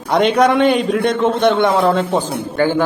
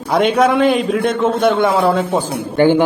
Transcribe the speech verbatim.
আর এই কারণে এই ব্রিডের কবুতরগুলো আমার অনেক পছন্দ।